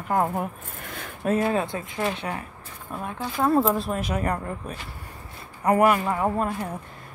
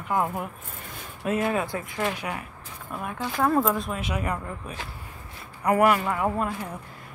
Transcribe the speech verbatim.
Call her. But yeah, I gotta take the trash out. Like I said, I'm gonna go this way and show y'all real quick. I want like I wanna have